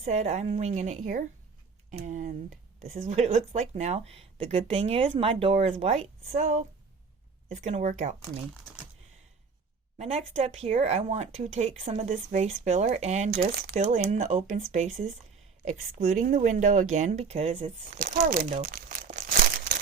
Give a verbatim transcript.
said, I'm winging it here, and this is what it looks like now. The good thing is my door is white, so it's going to work out for me. My next step here, I want to take some of this vase filler and just fill in the open spaces, excluding the window again because it's the car window.